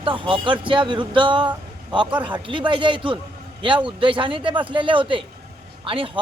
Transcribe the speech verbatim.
तर हॉकरच्या विरुद्ध हॉकर हटली पाहिजे इथून या उद्देशाने ते बसलेले होते आणि